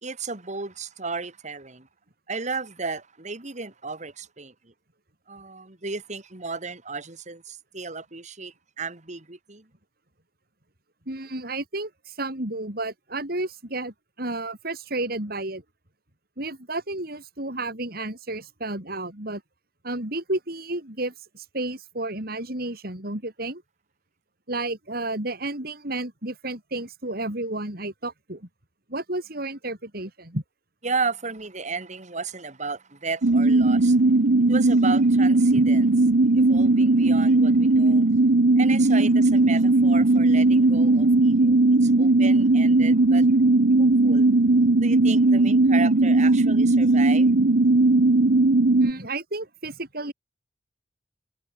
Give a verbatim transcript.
It's a bold storytelling. I love that they didn't over explain it. Um, do you think modern audiences still appreciate ambiguity? Hmm, I think some do, but others get uh, frustrated by it. We've gotten used to having answers spelled out, but ambiguity gives space for imagination, don't you think? Like uh, the ending meant different things to everyone I talked to. What was your interpretation? Yeah, for me, the ending wasn't about death or loss. It was about transcendence, evolving beyond what we know. And I saw it as a metaphor for letting go of ego. It's open ended but hopeful. Do you think the main character actually survived? Hmm, I think physically